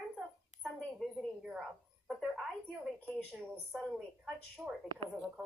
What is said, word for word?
friends of someday visiting Europe, but their ideal vacation was suddenly cut short because of the